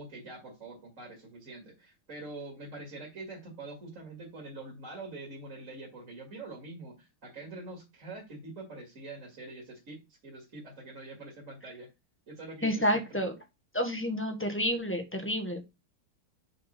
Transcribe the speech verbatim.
Ok, ya, por favor, compadre, suficiente. Pero me pareciera que te has topado justamente con el lo malo de Demon Slayer, porque yo opino lo mismo. Acá entre nos, cada que el tipo aparecía en la serie, es skip, skip, skip, hasta que no ya aparece en pantalla. Eso es lo que hice siempre. Exacto. Uy, no, terrible, terrible.